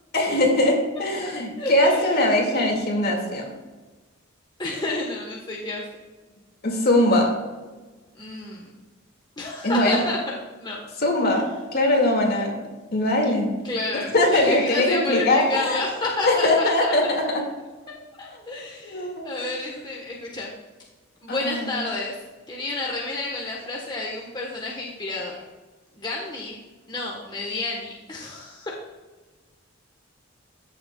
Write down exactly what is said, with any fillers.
¿Qué hace una abeja en el gimnasio? No, no sé qué hace. Zumba. Mm. ¿Es bueno? No. Zumba. Claro, como la, el baile. Claro. Tenés que explicar. A ver, este, escucha. Buenas tardes. Quería una remera con la frase de algún personaje inspirado. ¿Gandhi? No, Mediani.